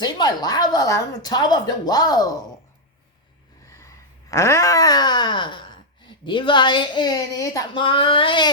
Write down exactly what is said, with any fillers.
See my lava on the top of the wall. Ah, di ba iinit at may